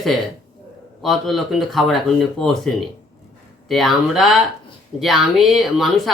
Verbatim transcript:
অত লোক কিন্তু খাবার এখন পৌঁছেনি। তো আমরা যে আমি মানুষ